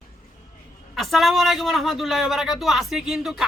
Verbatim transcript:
আসসালামু আলাইকুম ওয়া রাহমাতুল্লাহি ওয়া বারাকাতুহু। আজকে কিন্তু